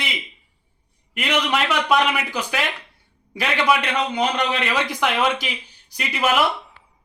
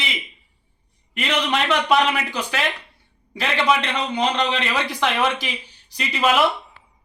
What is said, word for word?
ఈరోజు మహిబాద్ పార్లమెంట్కి వస్తే గరికపాటి మోహన్ రావు గారు ఎవరికి ఇస్తా ఎవరికి సీట్ ఇవ్వాలో